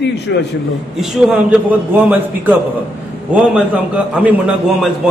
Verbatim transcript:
issue आशिल्लो issue हा आमचे फकत गोवा मायल्स पिकअप आहा गोवा मायल्स आमकां आमी म्हणना गोवा मायल्स